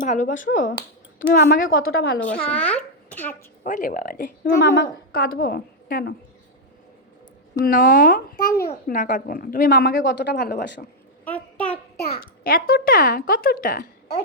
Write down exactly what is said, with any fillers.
ভালোবাসো? তুমি মামাকে কতটা ভালোবাসো? ওলে বাবা রে, তুমি মামা কাঁদবো কেন? না কাঁদবো না। তুমি মামাকে কতটা ভালোবাসো? এতটা। কতটা?